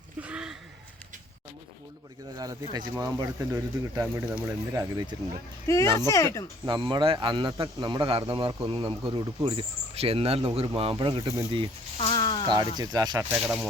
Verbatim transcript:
നമ്മൾ സ്കൂളിൽ പഠിക്കുന്ന കാലത്ത് കശുമാമ്പഴത്തിന്റെ ഒരു ഇത് കിട്ടാൻ വേണ്ടി നമ്മൾ എന്തിനും ആഗ്രഹിച്ചിട്ടുണ്ട്. നമുക്ക് നമ്മുടെ അന്നത്തെ നമ്മുടെ കാരണന്മാർക്കൊന്നും നമുക്കൊരു ഉടുപ്പ് പിടിച്ചു, പക്ഷെ എന്നാലും നമുക്കൊരു മാമ്പഴം കിട്ടുമ്പോൾ എന്ത് ചെയ്യും, കാടിച്ചിട്ട് ആ ഷർട്ടേക്കട